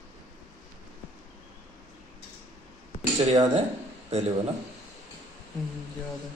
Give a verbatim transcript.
Picture याद है पहले वाला? याद है।